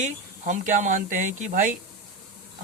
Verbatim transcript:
हम क्या मानते हैं कि भाई